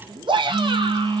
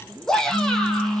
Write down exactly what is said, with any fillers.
Whee-ah!